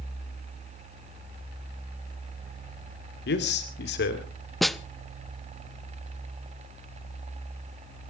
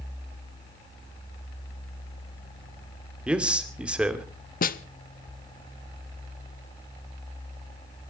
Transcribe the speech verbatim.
"Yes," he said.